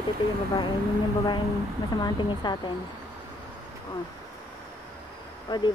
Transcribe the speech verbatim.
Ito yung babae, yun yung babaeng masama ang tingin sa atin. Oh. O, di